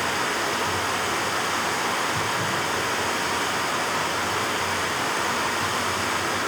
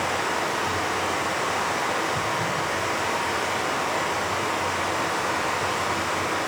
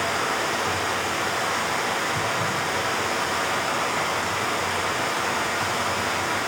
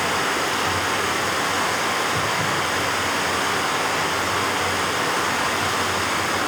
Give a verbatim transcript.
(no speech)